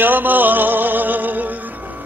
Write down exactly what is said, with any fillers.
Amor